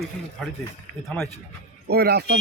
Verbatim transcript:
থানায় ছিল ওই রাস্তা